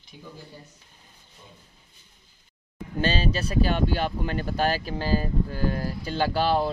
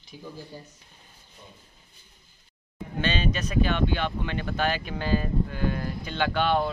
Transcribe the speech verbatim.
ठीक हो गया गैस। मैं जैसे कि अभी आपको मैंने बताया कि मैं चिल्ला गाँव और